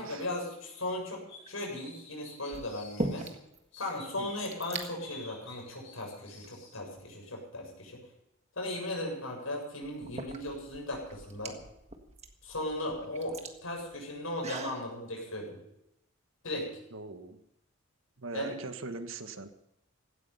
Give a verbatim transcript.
Biraz sonu çok şöyle diyeyim, yine spoiler da vermeyeyim de. Kanka sonunda hep bana çok şey var kanka, çok ters köşe, çok ters köşe, çok ters köşe. Sana yemin ederim kanka, filmin yirminci otuzuncu dakikasında sonunda o ters köşenin ne olacağını anladım, direkt söyledim. Direkt. Oo. Bayağı yani, erken söylemişsin sen.